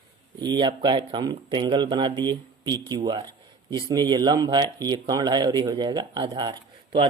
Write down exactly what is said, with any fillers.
ये आपका है हम ट्रेंगल बना दिए पी क्यू आर, जिसमें ये लंब है, ये कर्ण है और ये हो जाएगा आधार। तो